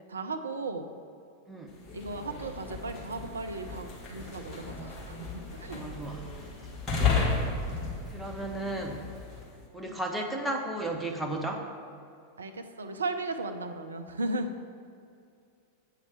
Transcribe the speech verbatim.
다 하고 응. 이거 하도 맞아 빨리 하도 빨리 하고 좋아 좋아. 그러면은 우리 과제 끝나고 여기 가보자. 알겠어. 우리 설명해서 만난 거면.